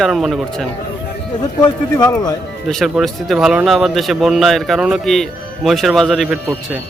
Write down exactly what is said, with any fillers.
কারণ মনে করছেন? দেশের পরিস্থিতি ভালো নয়। দেশের পরিস্থিতি ভালো না, আবার দেশে বন্যা, এর কারণও কি মহিষের বাজার ইফেক্ট পড়ছে?